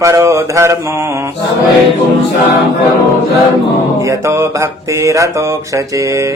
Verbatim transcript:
परो धर्मो यतो भक्तिरतोक्षचे।